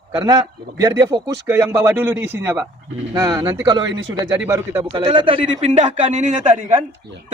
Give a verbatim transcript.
Karena biar dia fokus ke yang bawah dulu diisinya, Pak. Hmm. Nah, nanti kalau ini sudah jadi baru kita buka lagi. Setelah tadi dipindahkan ininya tadi kan. Yeah.